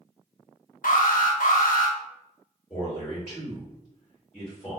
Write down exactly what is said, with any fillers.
Corollary two. It falls.